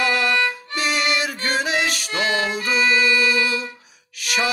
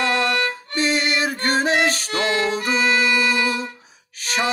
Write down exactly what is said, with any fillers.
bir güneş doğdu.